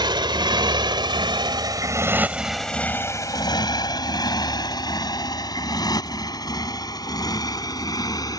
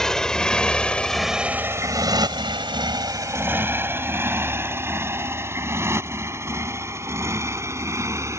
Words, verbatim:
(no speech)